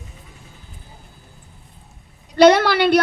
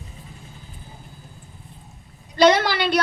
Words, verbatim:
Pleasant morning, dear.